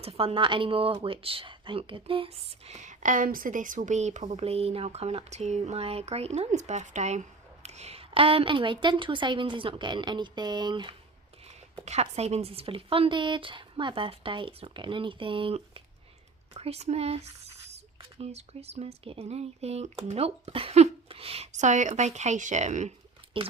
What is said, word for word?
to fund that anymore, which thank goodness. Um, so this will be probably now coming up to my great nun's birthday. Um, anyway, dental savings is not getting anything. Cat savings is fully funded. My birthday is not getting anything. Christmas, is Christmas getting anything? Nope. So vacation is